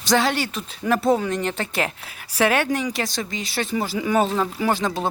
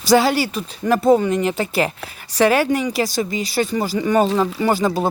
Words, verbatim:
Взагалі тут наповнення таке середненьке собі, щось можна, можна було